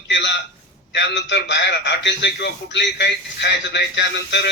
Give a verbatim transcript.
केला. त्यानंतर बाहेर हॉटेलचं किंवा कुठलंही काही खायचं नाही. त्यानंतर